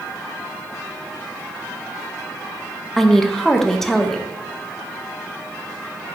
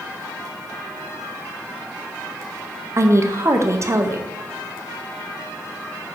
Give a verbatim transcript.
I need hardly tell you.